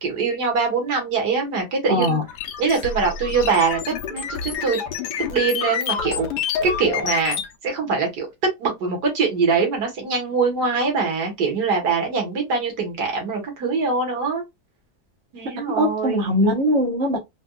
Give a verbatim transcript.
kiểu yêu nhau ba bốn năm vậy á, mà cái tự nhiên Ờ. ý là tôi mà đọc Tôi Yêu Bà là chắc chắc chắc tôi tức điên lên, mà kiểu cái kiểu mà sẽ không phải là kiểu tức bực vì một cái chuyện gì đấy, mà nó sẽ nhanh nguôi ngoai ấy bà, kiểu như là bà đã dành biết bao nhiêu tình cảm rồi các thứ vô nữa. Má Nó ấm ức trong ơi. lòng lắm luôn á bà.